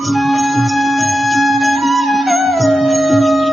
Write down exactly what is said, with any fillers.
(no speech)